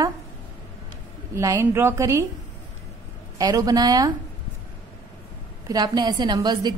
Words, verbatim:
line draw करी, arrow बनाया, फिर आपने ऐसे नंबर्स लिख